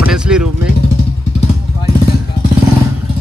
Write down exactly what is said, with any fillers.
अपने असली रूप में।